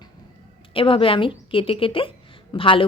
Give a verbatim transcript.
এভাবে আমি কেটে কেটে ভালো